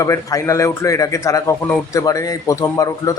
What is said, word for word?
তবে ফাইনালে উঠলো, এর আগে তারা কখনো উঠতে পারেনি, এই প্রথমবার উঠলো।